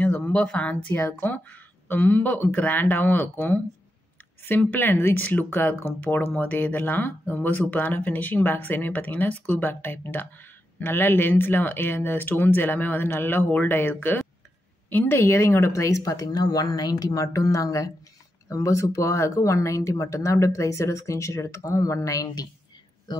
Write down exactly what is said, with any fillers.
ரொம்ப ஃபேன்சியாக இருக்கும், ரொம்ப கிராண்டாகவும் இருக்கும். சிம்பிள் அண்ட் ரிச் லுக்காக இருக்கும் போடும் போதே. இதெல்லாம் ரொம்ப சூப்பரான ஃபினிஷிங். பேக் சைடுமே பார்த்தீங்கன்னா ஸ்க்ரூ பேக் டைப் தான். நல்லா லென்ஸில் இந்த ஸ்டோன்ஸ் எல்லாமே வந்து நல்லா ஹோல்ட் ஆகிருக்கு. இந்த இயரிங்கோட ப்ரைஸ் பார்த்தீங்கன்னா ஒன் நைன்ட்டி மட்டும்தாங்க. ரொம்ப சூப்பராக இருக்குது. ஒன் நைன்ட்டி மட்டும்தான். அப்படியே ப்ரைஸோட ஸ்க்ரீன்ஷாட் எடுத்துக்கோங்க. One ninety